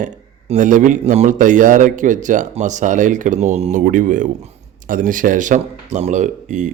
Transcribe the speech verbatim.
നിലവിൽ നമ്മൾ തയ്യാറാക്കി വെച്ച മസാലയിൽ കിടന്ന് ഒന്നുകൂടി വേവും. അതിനുശേഷം നമ്മൾ ഈ